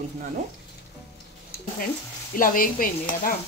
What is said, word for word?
friends ఇలా వేగిపోయింది కదా,